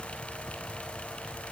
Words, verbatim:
(no speech)